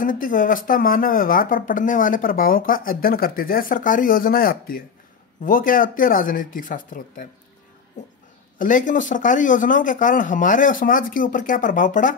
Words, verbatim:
राजनीतिक व्यवस्था मानव व्यवहार पर पड़ने वाले प्रभावों का अध्ययन करती है। जैसे सरकारी योजनाएं आती है, वो क्या होती है, राजनीतिक शास्त्र होता है। लेकिन उस सरकारी योजनाओं के कारण हमारे समाज के ऊपर क्या प्रभाव पड़ा,